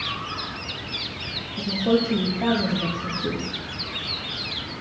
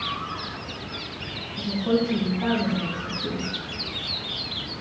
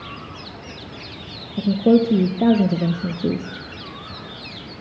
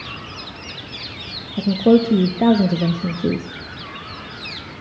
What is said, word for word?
I can quote to you thousands of instances.